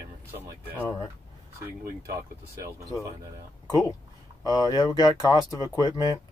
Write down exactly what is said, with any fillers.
something like that. All right. So you can, we can talk with the salesman so, and find that out. Cool. Uh, yeah, we got cost of equipment.